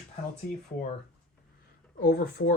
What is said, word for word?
penalty for over four